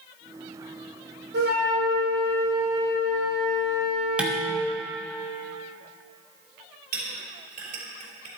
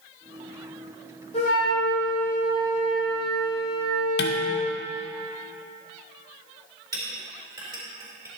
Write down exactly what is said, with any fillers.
(no speech)